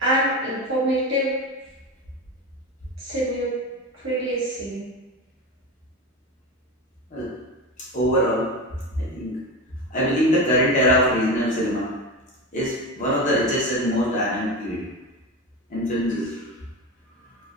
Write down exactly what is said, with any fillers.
and informative simultaneously. Well, overall, I think I believe the current era of regional cinema is one of the richest and most dynamic period in film history.